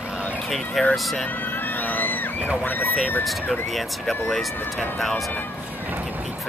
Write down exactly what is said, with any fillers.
uh, Kate Harrison, um, you know, one of the favorites to go to the N C double A's in the ten thousand and, and compete for